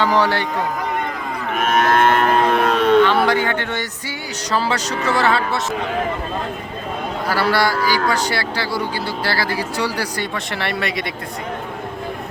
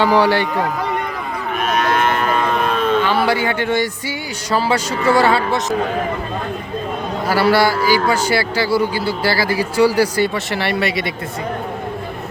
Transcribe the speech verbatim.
আসসালামাইকুম। আমবাড়ি হাটে রয়েছি, সোমবার শুক্রবার হাট বসে, আর আমরা এই পাশে একটা গরু কিন্তু দেখা দেখি চলতেছে, এই পাশে নাইম ভাইকে দেখতেছি।